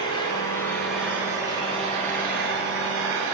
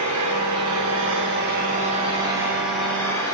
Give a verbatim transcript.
(no speech)